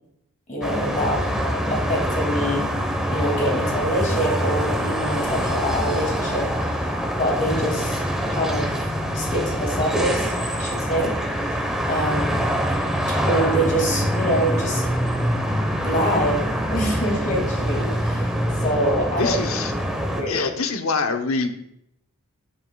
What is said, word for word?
you know, about affecting me, you know, getting into a relationship or any type of relationship. But they just kind of stick to the surface, I should say. Um, or they just, you know, just lie. So this is, yeah, this is why I read